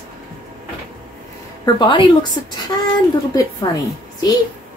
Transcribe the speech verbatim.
Her body looks a tad little bit funny. See?